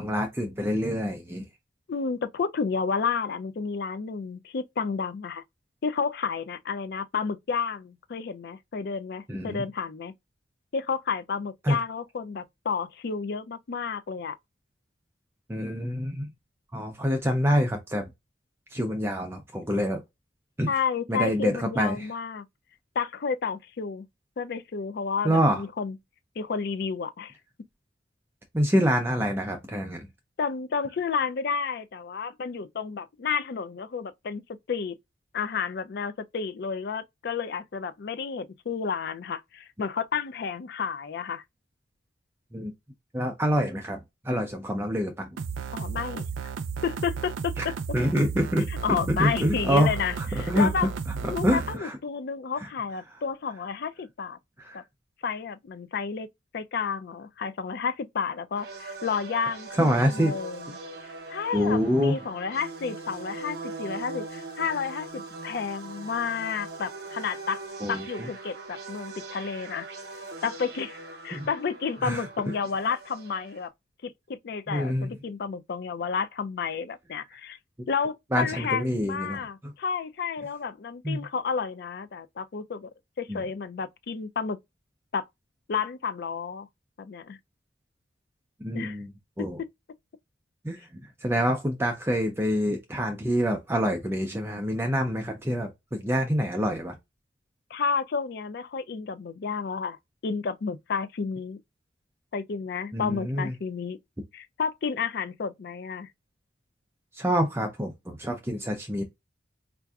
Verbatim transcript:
ร้านอื่นไปเรื่อยๆอย่างงี้อืมแต่พูดถึงเยาวราชอ่ะมันจะมีร้านหนึ่งที่ดังๆอะค่ะที่เขาขายนะอะไรนะปลาหมึกย่างเคยเห็นไหมเคยเดินไหมอืเคยเดินมผ่านไหมที่เขาขายปลาหมึกย่างแล้วคนแบบต่อคิวเยอะมากๆเลยอ่ะอืมอ๋อพอจะจำได้ครับแต่คิวมันยาวเนาะผมก็เลยแบบ ใช่ไม่ใช่ได้คิวเดินเข้าไปมันยาวมากตักเคยต่อคิวเพื่อไปซื้อเพราะว่าแบบล่อมีคนมีคนรีวิวอ่ะ มันชื่อร้านอะไรนะครับถ้าอย่างนั้นจำจำชื่อร้านไม่ได้แต่ว่ามันอยู่ตรงแบบหน้าถนนก็คือแบบเป็นสตรีทอาหารแบบแนวสตรีทเลยก็ก็เลยอาจจะแบบไม่ได้เห็นชื่อร้านค่ะเหมือนเขาตั้งแผงขายอะค่ะอืมแล้วอร่อยไหมครับอร่อยสมคำล่ำลือปะ อ๋อไม่ อ๋อไม่อย่างอ๋อนี้เลยนะแล้วแบบรู้นะปลาหมึกตัวหนึ่งเขาขายแบบตัวสองร้อยห้าสิบบาทแบบไซส์แบบเหมือนไซส์เล็กไซส์กลางเหรอขายสองร้อยห้าสิบบาทแล้วก็รอย่างคสองรึ่งชั่วโมร้อยห้าสิบงใช่โอ้แบบมีสองร้อยห้าสิบสองร้อยห้าสิบสี่ร้อยห้าสิบห้าร้อยห้าสิบแพงมากแบบขนาดตักโตักอยู่หภูเก็ตแบบเมืองติดทะเลนะตักไปกินตักไปกินปลาหมึกตรงเยาวราชทำไมแบบคิดคิดในใจอืมแบบจะไปกินปลาหมึกตรงเยาวราชทำไมแบบเนี้ย แล้วบ้านมันแพงฉันก็มีอมาย่างนี้เนาะกใช่ใช่แล้วแบบน้ำจิ้มเขาอร่อยนะแต่ตักรู้สึกว่าเฉอืมยๆเหมือนแบบกินปลาหมึกแบบร้านสามล้อแบบเนี้ย อืมโอ้แสดงว่าคุณตาเคยไปทานที่แบบอร่อยกว่านี้ใช่ไหมครับมีแนะนำไหมครับที่แบบหมึกย่างที่ไหนอร่อยปะถ้าช่วงเนี้ยไม่ค่อยอินกับหมึกย่างแล้วค่ะอินกับหมึกซาชิมิเคยกินไหมอืปลาหมึกซาชิมมิชอบกินอาหารสดไหมอ่ะชอบครับผมผมชอบกินซาชิมิ